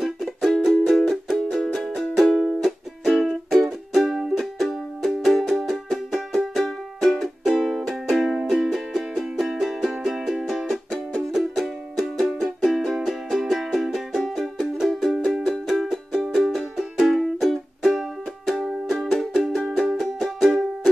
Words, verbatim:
(no speech)